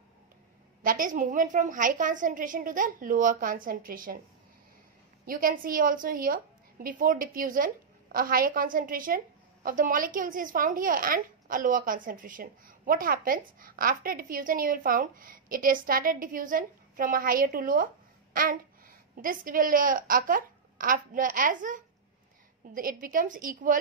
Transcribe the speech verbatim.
That is movement from high concentration to the lower concentration. You can see also here, before diffusion, a higher concentration of the molecules is found here and a lower concentration. What happens after diffusion? You will find it has started diffusion from a higher to lower, and this will uh, occur after, as uh, it becomes equal